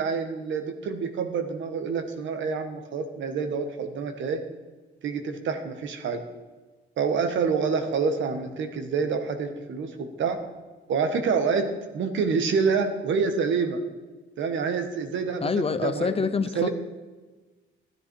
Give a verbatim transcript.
يعني الدكتور بيكبر دماغه يقول لك سونار ايه يا عم، خلاص ما هي زايده واضحه قدامك اهي، تيجي تفتح مفيش حاجه. فهو قفل وقال لك خلاص انا عملت لك الزايده وحاطط الفلوس وبتاع. وعلى فكره اوقات ممكن يشيلها وهي سليمه، تمام؟ يعني هي الزايده ايوه ايوه، اصل هي كده كده مش هتحط